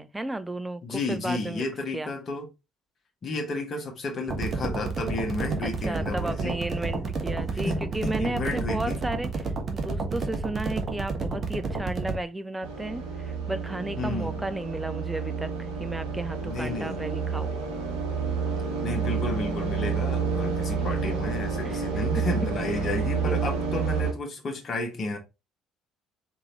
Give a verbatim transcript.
है ना, दोनों को जी फिर जी, बाद में ये मिक्स किया। तरीका तो जी ये तरीका सबसे पहले देखा था, तब ये इन्वेंट हुई थी अच्छा, तब मैंने आपने जी। ये इन्वेंट किया जी, क्योंकि मैंने अपने इन्वेंट हुई बहुत थी। सारे दोस्तों से सुना है कि आप बहुत ही अच्छा अंडा मैगी बनाते हैं, पर खाने का हम्म। मौका नहीं मिला मुझे अभी तक कि मैं आपके हाथों का नहीं अंडा नहीं मैगी खाऊं। नहीं, बिल्कुल बिल्कुल मिलेगा, और किसी पार्टी में ऐसे किसी दिन बनाई जाएगी, पर अब तो मैंने कुछ कुछ ट्राई किया।